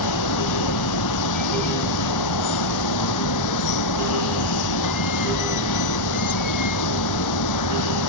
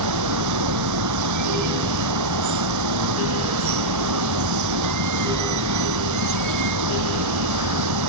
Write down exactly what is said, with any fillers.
(no speech)